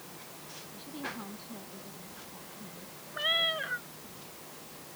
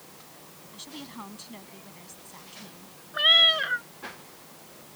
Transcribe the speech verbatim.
I should be home to know that your nurse this afternoon.